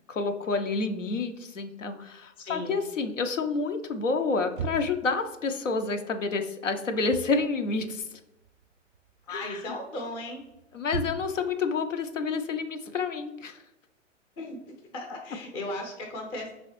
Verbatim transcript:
Colocou ali limites, então só que Sim. assim, eu sou muito boa pra ajudar as pessoas a estabelec a estabelecerem limites. Ah, isso é um dom, hein. Mas eu não sou muito boa pra estabelecer limites pra mim. Eu acho que acontece